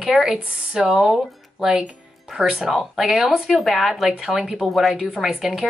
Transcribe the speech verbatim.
care, it's so like personal. Like I almost feel bad like telling people what I do for my skincare